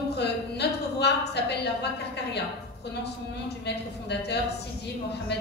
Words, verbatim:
Donc, notre voie s'appelle la voie Karkaria, prenant son nom du maître fondateur Sidi Mohammed